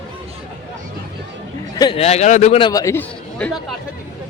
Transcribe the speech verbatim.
এগারো দুগুণে বাইশ।